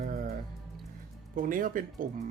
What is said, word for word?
พวกนี้ก็เป็นปุ่ม